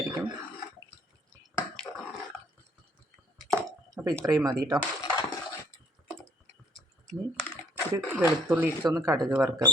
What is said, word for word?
ആയിരിക്കും. അപ്പോൾ ഇത്രയും മതി കേട്ടോ. ഇനി ഒരു വെളുത്തുള്ളി ഇട്ടൊന്ന് കടുക് വറുക്കുക.